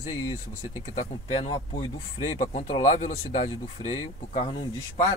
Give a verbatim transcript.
fazer isso, você tem que estar com o pé no apoio do freio para controlar a velocidade do freio, para o carro não disparar.